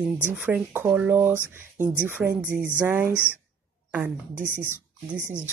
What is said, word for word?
in different colors, in different designs, and this is this is